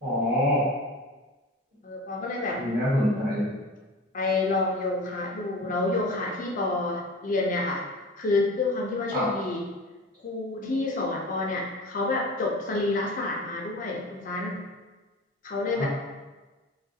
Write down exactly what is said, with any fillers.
อ๋อเออปอก็เลยแบบมีน่าสนใจไปลองโยคะดูแล้วโยคะที่ปอเรียนเนี่ยค่ะคือด้วยความที่ว่าโชคดีครับครูที่สอนปอเนี่ยเขาแบบจบสรีรศาสตร์มาด้วยคุณซันเขาเลยแบบ